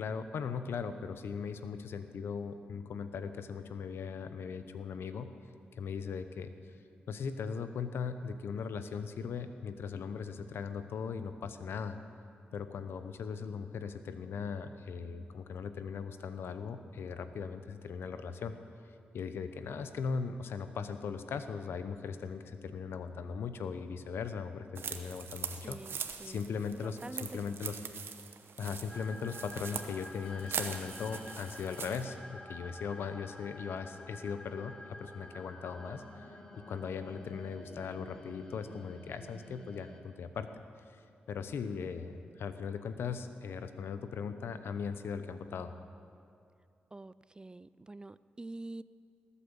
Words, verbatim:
Claro, bueno, no claro, pero sí me hizo mucho sentido un comentario que hace mucho me había, me había hecho un amigo que me dice de que no sé si te has dado cuenta de que una relación sirve mientras el hombre se esté tragando todo y no pasa nada, pero cuando muchas veces la mujer se termina, eh, como que no le termina gustando algo, eh, rápidamente se termina la relación. Y yo dije de que nada, es que no, o sea, no pasa en todos los casos, hay mujeres también que se terminan aguantando mucho y viceversa, hombres que se terminan aguantando mucho. Sí, sí, simplemente los, simplemente los Ajá, simplemente los patrones que yo he tenido en este momento han sido al revés, porque yo he sido, yo he, yo he sido perdón, la persona que ha aguantado más, y cuando a ella no le termina de gustar algo rapidito es como de que, ah, ¿sabes qué? Pues ya, punto y aparte. Pero sí, eh, al final de cuentas, eh, respondiendo a tu pregunta, a mí han sido el que han votado. Ok, bueno, y